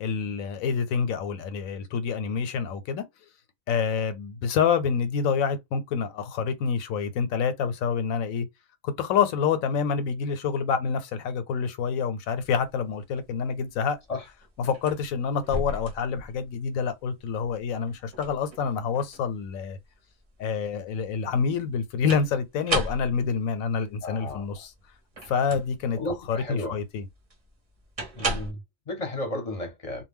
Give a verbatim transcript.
الediting أو الأني الTwo D animation أو كده، آآ بسبب إن دي ضيّعت ممكن أخّرتني شويتين تلاتة بسبب إن أنا إيه، كنت خلاص اللي هو تمام أنا بييجي لي شغل باعمل نفس الحاجة كل شوية ومش عارف إيه، حتى لمّا قُلت لك إن أنا جيت زهقت، صح. ما فكّرتش إن أنا أطوّر أو أتعلّم حاجات جديدة، لأ قُلت اللي هو إيه، أنا مش هاشتغل أصلًا، أنا هاوصّل آآ ال العميل بالfreelancer التاني وأبقى أنا الmiddle man أنا الإنسان اللي في آه. النُص، فدي كانت والله فكرة أخّرتني حلوة. شويتين. إمم، إمم. فكرة حلوة برضه إنّك